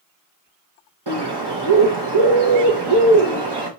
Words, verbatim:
(no speech)